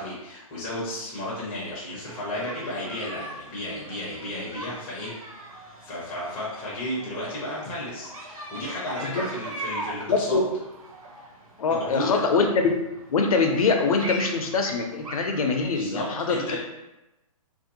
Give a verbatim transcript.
ويزود استثمارات النادي عشان يصرف على اللعيبه دي، بقى يبيع اللعيبه، يبيع يبيع يبيع يبيع فايه فجه دلوقتي بقى مفلس. ودي حاجه على فكره في في الاقتصاد. اه الاقتصاد، وانت وانت بتبيع وانت مش مستثمر، انت نادي جماهيري حاطط